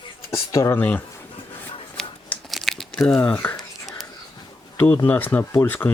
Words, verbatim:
сторони. Так, тут у нас на польському